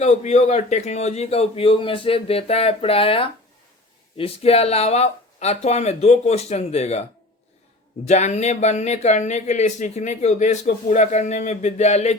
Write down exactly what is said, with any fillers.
का उपयोग और टेक्नोलॉजी का उपयोग में से देता है प्रायः। इसके अलावा अथवा में दो क्वेश्चन देगा। जानने, बनने, करने के लिए, सीखने के उद्देश्य को पूरा करने में विद्यालय